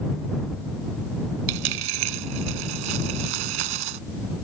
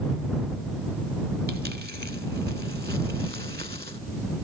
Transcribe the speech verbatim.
(no speech)